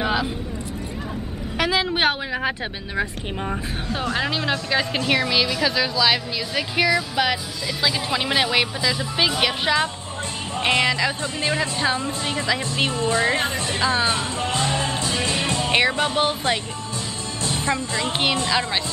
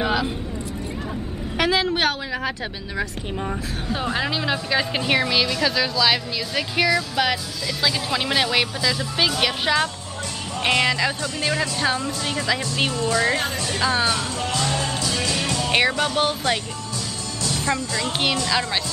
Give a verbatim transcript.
off. And then we all went in a hot tub and the rest came off. So I don't even know if you guys can hear me because there's live music here, but it's like a twenty minute wait, but there's a big gift shop. And I was hoping they would have Tums because I have the worst um, air bubbles like from drinking out of my